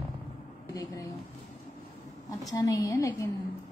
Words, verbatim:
देख रही हूँ, अच्छा नहीं है लेकिन